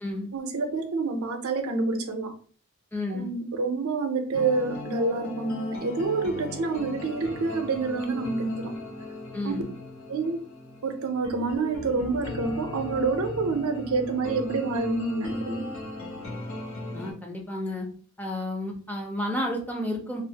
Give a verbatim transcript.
ம். ஒரு சில பேருக்கு நம்ம பார்த்தாலே கண்டுபிடிச்சிடலாம். ம். ம் ரொம்ப வந்துட்டு டல்லா இருப்பாங்க. ஏதோ ஒரு பிரச்சனை அவங்ககிட்ட இருக்கு அப்படிங்கிறது வந்து நமக்கு தெரிஞ்சிரும். ம். ஒருத்தவங்களுக்கு மன அழுத்தம் ரொம்ப இருக்கிறப்போ, அவங்களோட உடம்பு வந்து அதுக்கு ஏத்த மாரி எப்படி மாறும்னு நீங்க நினைக்கிறீங்க? ஆ கண்டிப்பாங்க. அ அ மன அழுத்தம் இருக்கும்